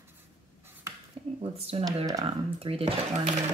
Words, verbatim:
Okay, let's do another um, three digit one.